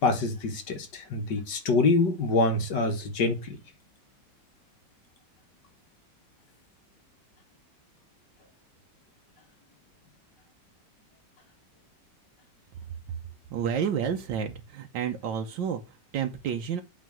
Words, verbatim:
passes this test. The story warns us gently. Very well said. And also, temptation